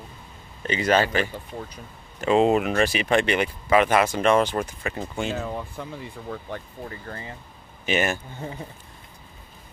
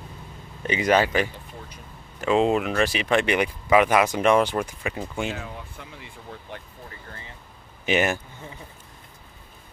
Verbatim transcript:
Exactly. Like a fortune. Oh, and the rest of it probably be like about a thousand dollars worth of freaking queen. Yeah, well, some of these are worth like forty grand. Yeah.